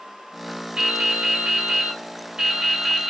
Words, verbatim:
(no speech)